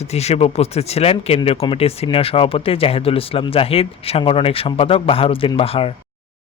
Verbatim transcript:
অতিথি হিসেবে উপস্থিত ছিলেন কেন্দ্রীয় কমিটির সিনিয়র সভাপতি জাহিদুল ইসলাম জাহিদ, সাংগঠনিক সম্পাদক বাহার উদ্দিন বাহার।